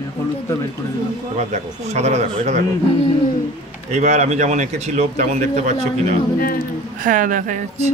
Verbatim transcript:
হলুদটা বের করে দিলাম। এবার দেখো সাদাটা দেখো, এটা দেখো। এইবার আমি যেমন এঁকেছি লোক তেমন দেখতে পাচ্ছ কিনা? হ্যাঁ দেখা যাচ্ছে।